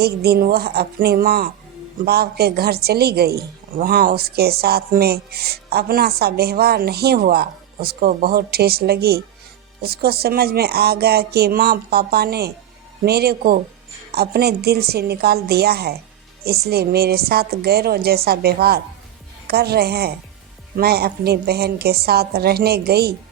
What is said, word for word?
एक दिन वह अपनी माँ बाप के घर चली गई। वहाँ उसके साथ में अपना सा व्यवहार नहीं हुआ। उसको बहुत ठेस लगी। उसको समझ में आ गया कि माँ पापा ने मेरे को अपने दिल से निकाल दिया है, इसलिए मेरे साथ गैरों जैसा व्यवहार कर रहे हैं। मैं अपनी बहन के साथ रहने गई